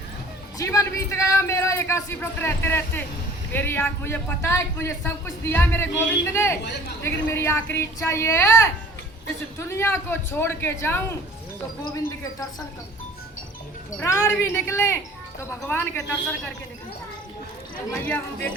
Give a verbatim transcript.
जीवन बीत गया मेरा एकादशी व्रत रहते रहते। मेरी आँख, मुझे पता है मुझे सब कुछ दिया मेरे गोविंद ने, लेकिन मेरी आखिरी इच्छा ये है इस दुनिया को छोड़ के जाऊं तो गोविंद के दर्शन करूं। प्राण भी निकले तो भगवान के दर्शन करके निकले। मैया बेटा